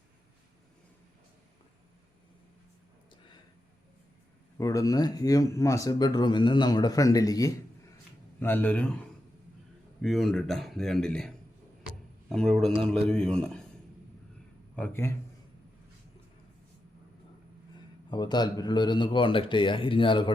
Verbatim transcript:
ഇവിടുന്ന് ഈ മാസ്റ്റർ ബെഡ്റൂമിൽ നിന്ന് നമ്മുടെ ഫ്രണ്ടിലേക്ക് നല്ലൊരു വ്യൂ ഉണ്ട് കേട്ടോ. ഇത് കണ്ടില്ലേ, നമ്മളിവിടെ നിന്നുള്ളൊരു വ്യൂ ആണ്. ഓക്കെ, അപ്പോൾ താല്പര്യമുള്ളവരൊന്ന് കോൺടാക്റ്റ് ചെയ്യുക. ഇരിഞ്ഞാലക്കുട